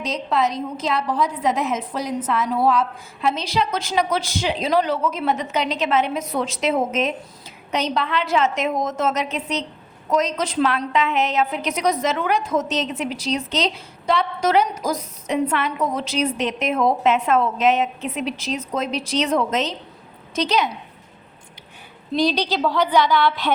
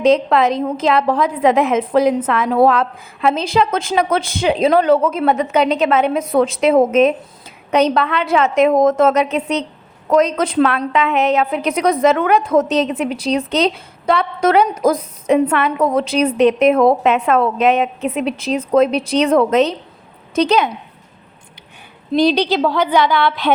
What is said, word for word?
देख पा रही हूँ कि आप बहुत ही ज़्यादा हेल्पफुल इंसान हो। आप हमेशा कुछ ना कुछ यू नो लोगों की मदद करने के बारे में सोचते होगे। कहीं बाहर जाते हो तो अगर किसी कोई कुछ मांगता है या फिर किसी को ज़रूरत होती है किसी भी चीज़ की, तो आप तुरंत उस इंसान को वो चीज़ देते हो। पैसा हो गया या किसी भी चीज़, कोई भी चीज़ हो गई, ठीक है। नीडी की बहुत ज़्यादा आप हेल्प